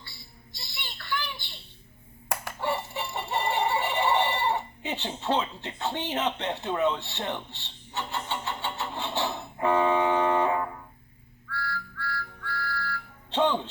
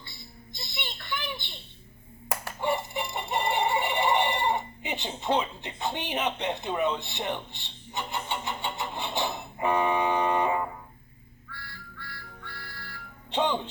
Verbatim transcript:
to see Crunchy. It's important to clean up after ourselves. Thomas,